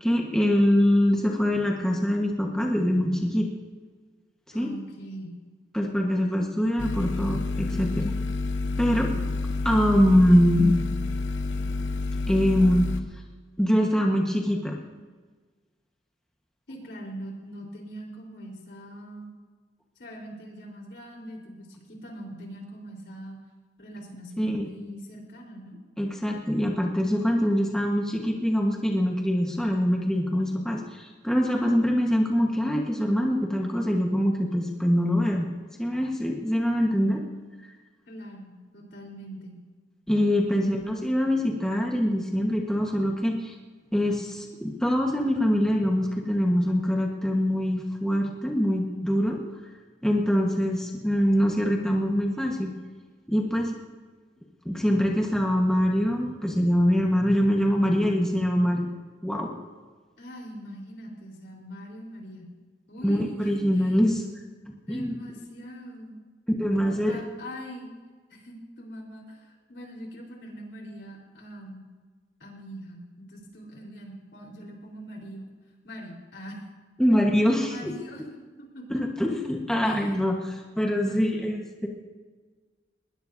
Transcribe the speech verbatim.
que él se fue de la casa de mis papás desde muy chiquito, ¿sí? Okay. Pues porque se fue a estudiar, por todo, etcétera. Pero um, eh, yo estaba muy chiquita. Sí, claro, no, no tenían como esa, o sea, obviamente él ya más grande, tipo chiquita, no tenían como esa relación así Sí, muy cercana, ¿no? exacto. Y aparte él se fue, entonces yo estaba muy chiquita, digamos que yo me crié sola, no me crié con mis papás. Pero mis papás siempre me decían como que, ay, que su hermano, que tal cosa, y yo como que pues, pues no lo veo. ¿Sí me, sí, sí me van a entender? Claro, totalmente. Y pues él nos iba a visitar en diciembre y todo, solo que es, todos en mi familia digamos que tenemos un carácter muy fuerte, muy duro, entonces mm, nos irritamos muy fácil. Y pues siempre que estaba Mario, pues se llama mi hermano, yo me llamo María y él se llama Mario. Wow, Ah, imagínate, o sea, Mario María. muy Uy, originales. demasiado. Demasiado. Hasta, ay, tu mamá. Bueno, yo quiero ponerle María a, a mi hija. Entonces tú, Eliana, po- yo le pongo Mario. Mario. Ah, Mario. Mario. Ay, no, pero sí, este.